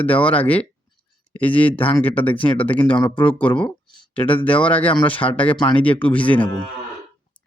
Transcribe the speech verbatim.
দেওয়ার আগে এই যে ধান ক্ষেতটা দেখছেন এটাতে কিন্তু আমরা প্রয়োগ করব। তো এটাতে দেওয়ার আগে আমরা সারটাকে পানি দিয়ে একটু ভিজিয়ে নেব।